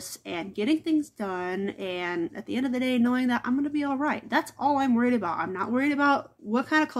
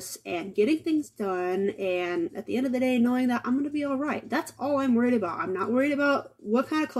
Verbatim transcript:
and getting things done, and at the end of the day knowing that I'm gonna be all right. That's all I'm worried about. I'm not worried about what kind of clothes